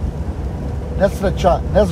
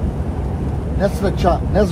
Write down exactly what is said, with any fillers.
Не свеча, не